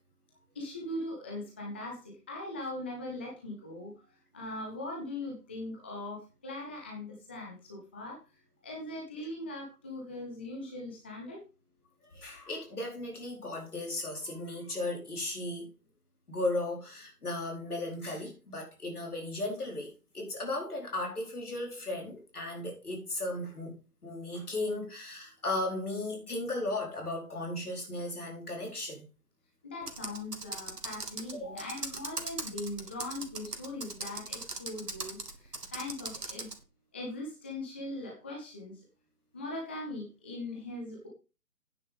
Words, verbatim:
Ishiguro is fantastic. I love Never Let Me Go. Uh, what do you think of Clara and the Sun so far? Is it living up to his usual standard? It definitely got this uh, signature Ishiguro uh, melancholy, but in a very gentle way. It's about an artificial friend, and it's um, m- making uh, me think a lot about consciousness and connection. That sounds uh, fascinating. I have always been drawn to stories that explore those kinds of ex- existential questions. Murakami, in his